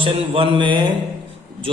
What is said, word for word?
question one में जो